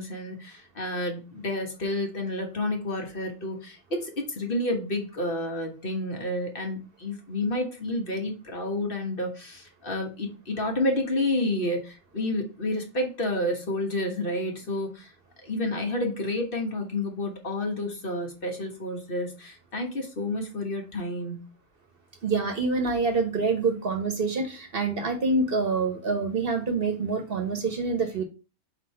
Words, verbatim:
and uh, de- stealth and electronic warfare too. It's it's really a big uh, thing, uh, and if we might feel very proud, and uh, uh, it, it automatically we we respect the soldiers, right? So even I had a great time talking about all those uh, special forces. Thank you so much for your time. Yeah, even I had a great good conversation, and I think uh, uh, we have to make more conversation in the future.